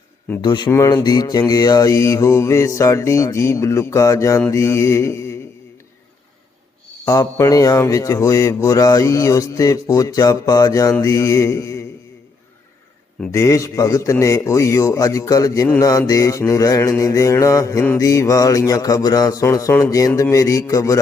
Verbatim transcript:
ਦੁਸ਼ਮਣ ਦੀ ਚੰਗਿਆਈ ਹੋਵੇ ਸਾਡੀ ਜੀਭ ਲੁਕਾ ਜਾਂਦੀ ਏ। ਆਪਣਿਆਂ ਵਿੱਚ ਹੋਏ ਬੁਰਾਈ ਉਸ ਤੇ ਪੋਚਾ ਪਾ ਜਾਂਦੀ ਏ। ਦੇਸ਼ ਭਗਤ ਨੇ ਉਹੀਓ ਅੱਜ ਕੱਲ੍ਹ ਜਿਨ੍ਹਾਂ ਦੇਸ਼ ਨੂੰ ਰਹਿਣ ਨਹੀਂ ਦੇਣਾ। ਹਿੰਦੀ ਵਾਲੀਆਂ ਖਬਰਾਂ ਸੁਣ ਸੁਣ ਜਿੰਦ ਮੇਰੀ ਘਬਰਾ